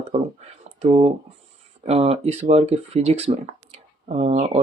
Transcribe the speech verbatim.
करूँ तो इस बार के फिजिक्स में और